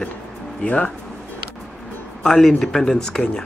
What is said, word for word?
Yeah, Early Independence Kenya.